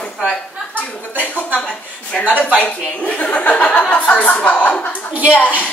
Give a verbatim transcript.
But, dude, what the hell am I? I'm not a Viking, first of all. Yeah.